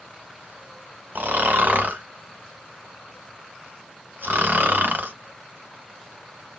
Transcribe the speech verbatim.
(no speech)